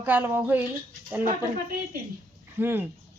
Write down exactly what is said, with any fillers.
कालवा होईल त्यांना पण. हम्म